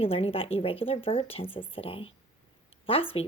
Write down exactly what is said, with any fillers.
We're learning about irregular verb tenses today. Last week,